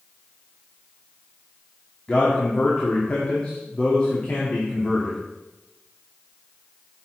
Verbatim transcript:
God convert to repentance those who can be converted.